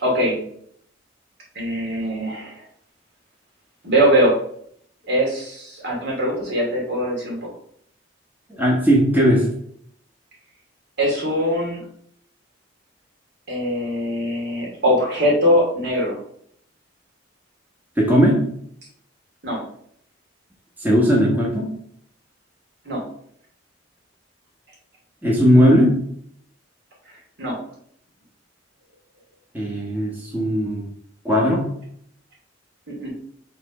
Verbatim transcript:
Ok. Eh, veo, veo. Es... Ah, ¿tú me preguntas o ya te puedo decir un poco? Ah, sí, ¿qué ves? Es un eh, objeto negro. ¿Se come? No, ¿Se usa en el cuerpo? no, ¿Es un mueble? no, ¿Es un cuadro? mm, mm,